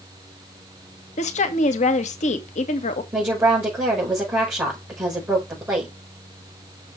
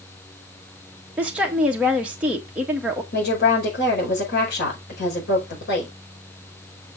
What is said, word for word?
This struck me as rather steep, even for... Major Brown declared it was a crack shot because it broke the plate.